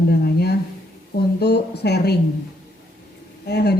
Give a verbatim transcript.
undangannya untuk sharing. Saya hanya